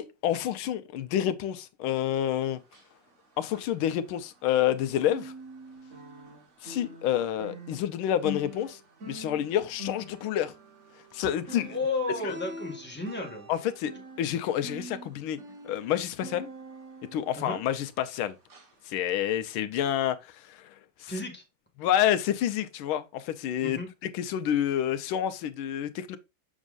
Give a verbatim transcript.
En fonction des réponses, euh, en fonction des réponses euh, des élèves, si euh, ils ont donné la bonne réponse, le surligneur change de couleur. Ça, tu- Oh, Est-ce que, d'accord, mais c'est génial. en fait, c'est, j'ai, co- j'ai réussi à combiner euh, magie spatiale et tout. Enfin, Mhm. magie spatiale. C'est, c'est bien. c'est- Physique. Ouais, c'est physique, tu vois. En fait, c'est Mhm. toutes les questions de euh, science et de technologie.